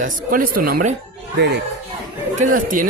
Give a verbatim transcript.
¿Cuál es tu nombre? Derek. ¿Qué edad tienes?